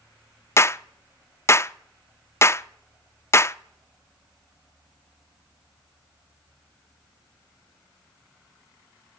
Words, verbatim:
(no speech)